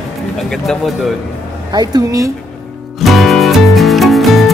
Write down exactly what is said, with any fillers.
Ang ganda mo dun. Hi, Tumi.